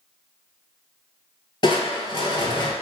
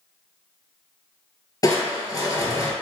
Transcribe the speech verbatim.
(no speech)